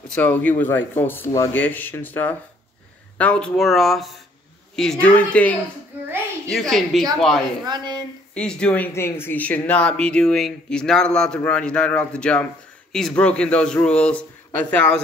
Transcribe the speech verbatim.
So he was like all sluggish and stuff. Now it's wore off. He's yeah, doing things. You can like be quiet. Running. He's doing things he should not be doing. He's not allowed to run. He's not allowed to jump. He's broken those rules a thousand